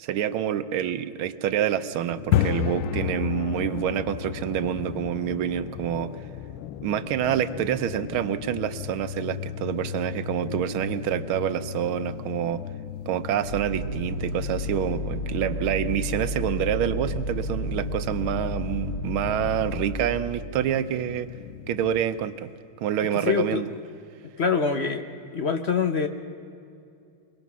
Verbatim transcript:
Sería como el- la historia de la zona, porque el WoW tiene muy buena construcción de mundo, como en mi opinión. Como más que nada la historia se centra mucho en las zonas en las que está tu personaje, como tu personaje interactúa con las zonas, como, como cada zona es distinta y cosas así. Como la- las misiones secundarias del WoW siento que son las cosas más, más ricas en historia que, que te podrías encontrar. Como es lo que más Sí, cl- recomiendo. claro, como que igual tratan de